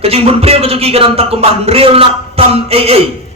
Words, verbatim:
Kajing bun priyo kajuki ganang takumbah real nak tam A A